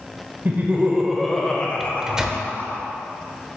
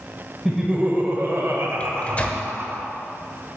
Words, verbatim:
(no speech)